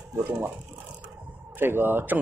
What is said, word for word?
就中了。这个正